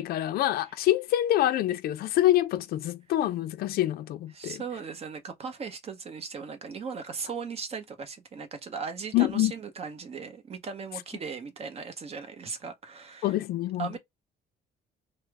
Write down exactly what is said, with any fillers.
から、まあ、新鮮ではあるんですけど、さすがにやっぱちょっとずっとは難しいなと思って。そうですよね。なんかパフェ一つにしても、なんか日本なんか層にしたりとかしてて、なんかちょっと味楽しむ感じで、見た目も綺麗みたいなやつじゃないですか。そうですね、アメ